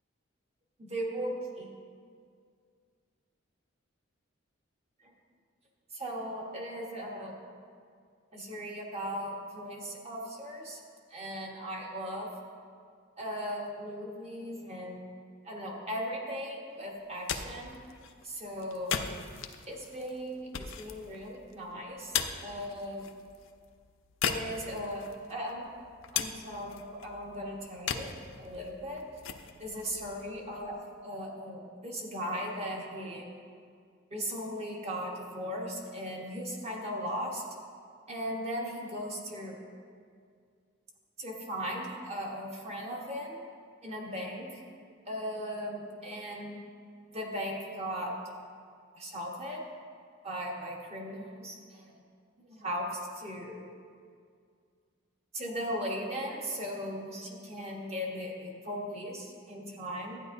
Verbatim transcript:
So it is a, a series about police officers, and I love uh, movies and I don't know everything with action. So it's been it's been really nice. Um, is uh, um, so I'm gonna tell you a little bit. Is a story of uh, this guy that he recently got divorced and he's kind of lost, and then he goes to to find a, a friend of him in a bank, um, and the bank got assaulted by by criminals. He has to to delay them so she can get the, the police in time